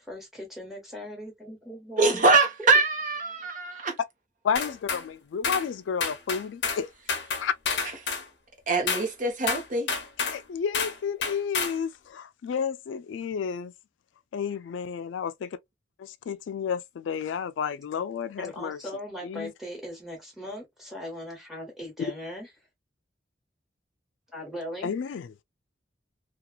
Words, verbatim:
First kitchen next Saturday. Thank you, Lord. Why this girl make? Why this girl a foodie? At least it's healthy. Yes, it is. Yes, it is. Amen. I was thinking of First Kitchen yesterday. I was like, Lord have and mercy. Also, my birthday is next month, so I want to have a dinner. God willing. Amen.